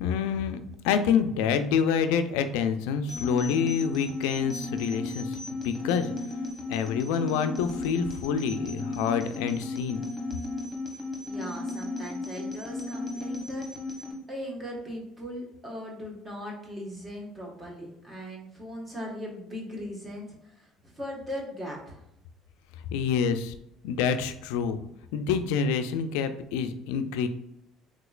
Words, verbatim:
Mm, I think that divided attention slowly weakens relations because everyone want to feel fully heard and seen. Yeah, sometimes elders complain that younger people uh, do not listen properly, and phones are a big reason for that gap. Yes, that's true. The generation gap is increasing